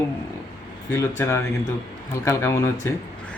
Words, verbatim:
Feel হচ্ছে না, কিন্তু হালকা হালকা মনে হচ্ছে।